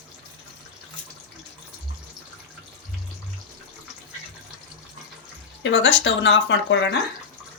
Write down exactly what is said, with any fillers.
ಇವಾಗ ಸ್ಟವ್ನ ಆಫ್ ಮಾಡ್ಕೊಳ್ಳೋಣ.